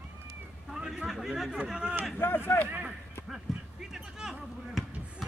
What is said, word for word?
Dawaj, dawaj, dawaj!